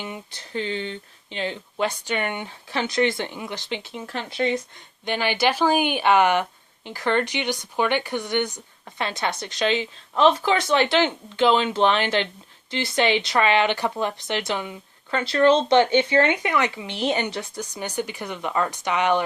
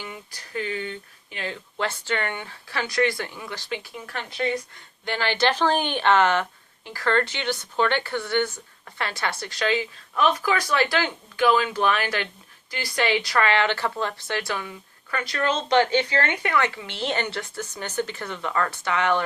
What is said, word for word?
to, you know, Western countries and English-speaking countries, then I definitely uh, encourage you to support it, because it is a fantastic show. You, of course, like, don't go in blind. I do say try out a couple episodes on Crunchyroll, but if you're anything like me and just dismiss it because of the art style